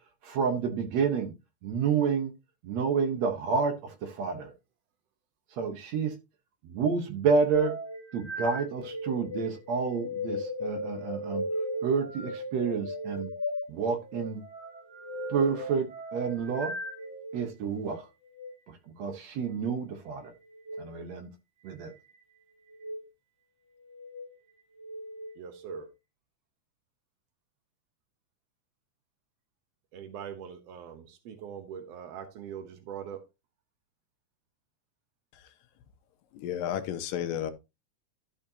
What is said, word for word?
from the beginning, knowing, knowing the heart of the Father. So she's who's better to guide us through this all this uh, uh, uh, um, earthly experience and walk in perfect um, law is the Ruach, because she knew the Father. And we end with that. Yes, sir. Anybody want to um, speak on what uh, Octanil just brought up? Yeah, I can say that